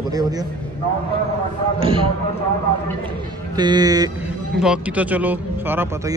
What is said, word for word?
ਵਧੀਆ ਵਧੀਆ। ਤੇ ਬਾਕੀ ਤਾਂ ਚਲੋ ਸਾਰਾ ਪਤਾ ਹੀ